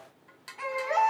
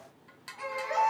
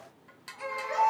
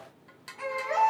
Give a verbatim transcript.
(no speech)